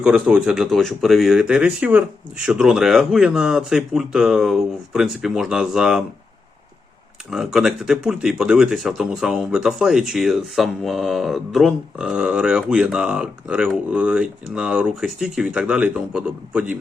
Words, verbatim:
Використовується для того, щоб перевірити ресівер, що дрон реагує на цей пульт. В принципі, можна законектити пульт і подивитися в тому самому Betafly, чи сам дрон реагує на, на рухи стіків і так далі і тому подібне.